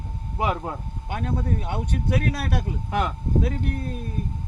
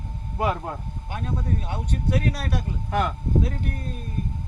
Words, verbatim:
बर बर पाण्यामध्ये औषध जरी नाही टाकलं तरी बी